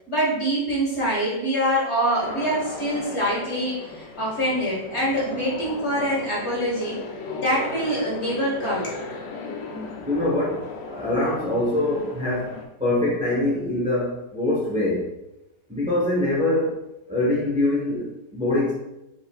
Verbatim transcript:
but deep inside we are uh, we are still slightly offended and waiting for an apology that will never come. You know what? Alarms also have perfect timing in the worst way because they never uh, ring during boarding.